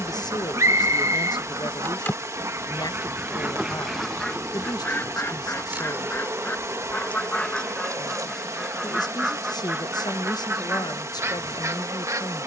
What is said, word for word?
The soldiers, the events of the revolution, enacted before their eyes, produced this innocent soul. It was easy to see that some recent alarm had spread among the attendants.